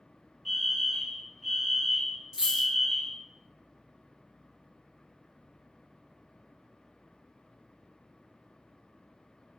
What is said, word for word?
(no speech)